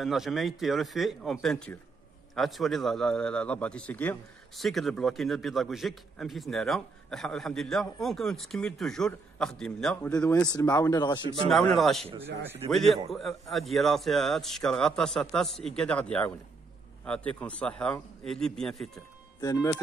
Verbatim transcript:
n'a jamais été refait en peinture. La bâtisse c'est que le bloc pédagogique الحمد لله ونكمل توجور خدمنا ولا دوينس المعاونه الغشيم المعاونه الغشيم وهذه هذه راه تشكر غطاس غطاس يقدر غادي يعاون يعطيكم الصحه اللي بيان فيتر.